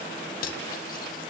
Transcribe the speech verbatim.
(no speech)